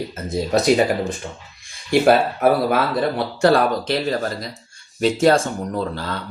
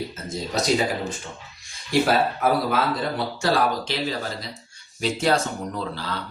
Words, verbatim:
அஞ்சு ஃபஸ்ட்டு இதை கண்டுபிடிச்சிட்டோம். இப்போ அவங்க வாங்குகிற மொத்த லாபம் கேள்வியில் பாருங்கள், வித்தியாசம் முந்நூறுனா